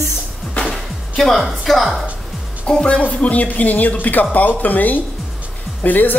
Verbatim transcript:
O que mais? Cara, comprei uma figurinha pequenininha do Pica-Pau também, beleza?